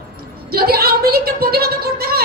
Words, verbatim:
যদি আওয়ামী লীগকে প্রতিহত করতে হয়